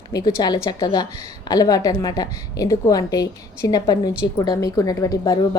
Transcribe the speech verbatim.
మీకు చాలా చక్కగా అలవాటు అనమాట. ఎందుకు అంటే చిన్నప్పటి నుంచి కూడా మీకు ఉన్నటువంటి బరువు